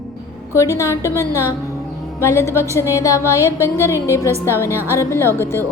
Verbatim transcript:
കൊടി നാട്ടുമെന്ന വലതുപക്ഷ നേതാവായ ബംഗറിന്റെ പ്രസ്താവന അറബ് ലോകത്ത്